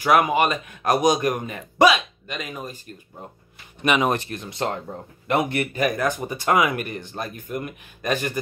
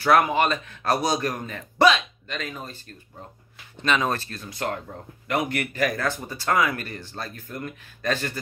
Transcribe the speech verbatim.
drama, all that. I will give him that. But that ain't no excuse, bro. It's not no excuse. I'm sorry, bro. Don't get, hey, that's what the time it is. Like, you feel me? That's just the